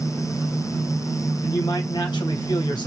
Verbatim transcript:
And you might naturally feel yourself